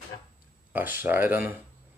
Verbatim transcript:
Aşağı ayranı.